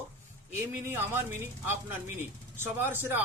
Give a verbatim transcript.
এ mini আমার mini আপনার mini সবার সেরা